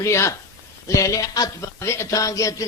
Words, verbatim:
Rüya, Leyla at vatan getir.